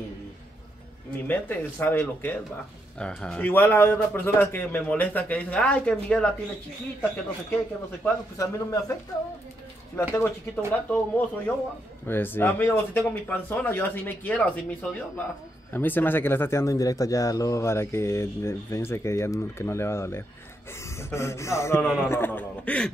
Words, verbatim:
mi mente sabe lo que es, va. Ajá. Igual hay otras personas que me molestan, que dicen, ay, que Miguel la tiene chiquita, que no sé qué, que no sé cuándo. Pues a mí no me afecta, ¿va? Si la tengo chiquita, un gato mozo yo, ¿va? Pues sí. A mí, o si tengo mi panzona, yo así me quiero, así me hizo Dios, ¿va? A mí se me hace que le estás tirando indirecta ya a Lobo para que piense que ya no, que no le va a doler. No, no, no, no, no, no, no.